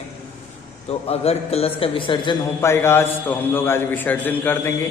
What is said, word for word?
तो अगर कलश का विसर्जन हो पाएगा आज तो हम लोग आज विसर्जन कर देंगे।